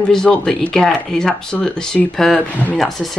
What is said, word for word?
result that you get is absolutely superb. I mean, that's a